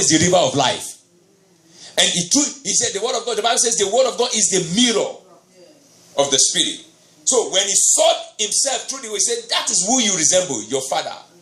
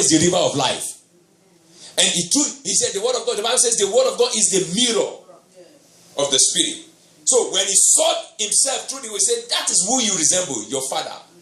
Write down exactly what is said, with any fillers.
the river of life. And he, he said the word of God, the Bible says the word of God is the mirror of the spirit. So when he saw himself through the way, he said, that is who you resemble, your father.